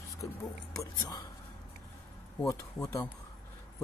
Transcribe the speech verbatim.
Скальбовым пальцем. Вот, вот там.